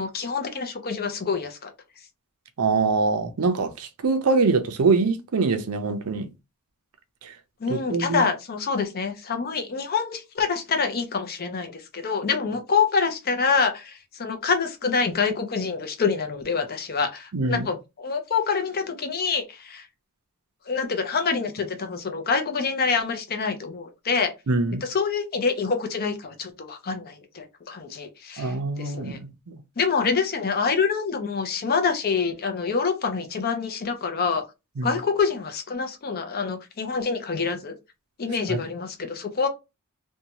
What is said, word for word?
基本的な食事はすごい安かったです。ああ、なんか聞く限りだとすごいいい国ですね、本当に。どうん、こに。ただ、そう、そうですね。寒い。日本人からしたらいいかもしれないですけど、でも向こうからしたら、その数少ない外国人の一人なので、私は。うなんか、ん。向こうから見たときに、なんていうかな、ハンガリーの人って多分その外国人慣れあんまりしてないと思うので、うえっと、ん。そういう意味で居心地がいいかはちょっとわかんないみたいな感じあですあ、ね。でもあれですよね、アイルランドも島だし、あの、ヨーロッパの一番西だから、うん。外国人は少なそうな、あの、日本人に限らず、イメージがありますけど、そこは